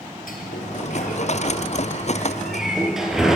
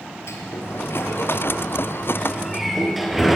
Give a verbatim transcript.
(no speech)